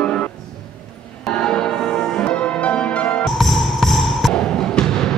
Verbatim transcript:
(no speech)